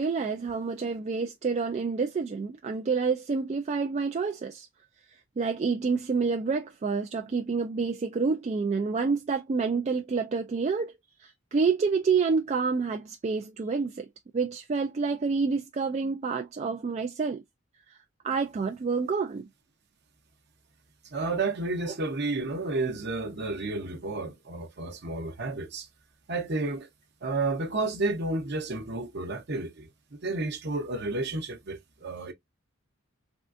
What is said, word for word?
Realize how much I wasted on indecision until I simplified my choices, like eating similar breakfast or keeping a basic routine. And once that mental clutter cleared, creativity and calm had space to exit, which felt like rediscovering parts of myself I thought were gone. Uh, that rediscovery, you know, is uh, the real reward of uh, small habits. I think uh, because they don't just improve productivity, they restore a relationship with uh,